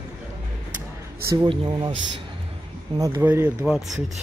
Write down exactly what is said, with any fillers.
Сегодня у нас на дворе двадцать